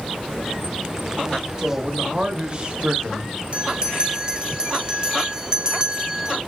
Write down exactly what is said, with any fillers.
So when the heart is stricken,